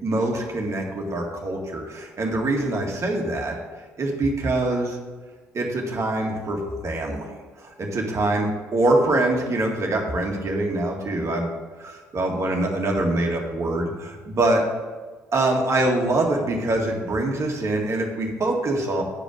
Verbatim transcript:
most connect with our culture. And the reason I say that is because it's a time for family. It's a time, or friends, you know, because I got Friendsgiving now too. I, well, another made-up word. But um, I love it because it brings us in, and if we focus on